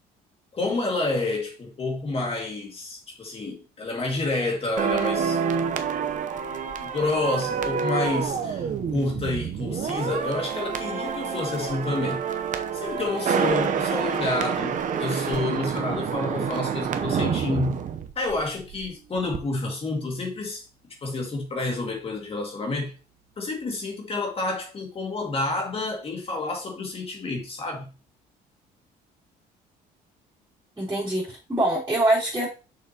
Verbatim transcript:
Como ela é, tipo, um pouco mais. Tipo assim, ela é mais direta, ela é mais grossa, um pouco mais curta e concisa, eu acho que ela queria que eu fosse assim também. Sendo que eu não sou, eu sou ligado, eu sou emocionado, eu falo, eu falo as coisas que eu tô sentindo. Aí eu acho que quando eu puxo assunto, eu sempre, tipo assim, assunto pra resolver coisa de relacionamento, eu sempre sinto que ela tá, tipo, incomodada em falar sobre o sentimento, sabe? Entendi. Bom, eu acho que é